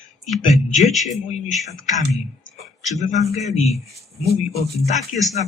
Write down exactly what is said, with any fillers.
i będziecie moimi świadkami. Czy w Ewangelii mówi o tym? Tak jest napisane.